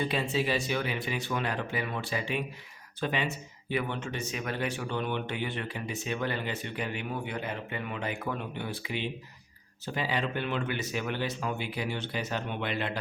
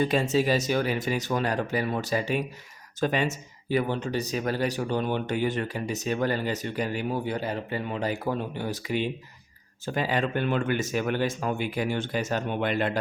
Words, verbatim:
You can see guys your Infinix phone aeroplane mode setting. So friends, you want to disable guys, you don't want to use, you can disable, and guys you can remove your aeroplane mode icon on your screen. So when aeroplane mode will disable guys, now we can use guys our mobile data